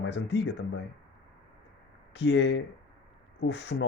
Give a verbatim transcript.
mais antiga também, que é o fenómeno